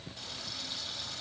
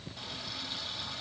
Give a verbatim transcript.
(no speech)